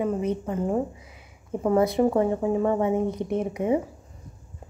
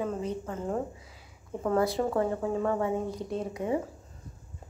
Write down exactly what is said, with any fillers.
நம்ம வெயிட் பண்ணணும். இப்போ மஷ்ரூம் கொஞ்சம் கொஞ்சமாக வதங்கிக்கிட்டே இருக்குது.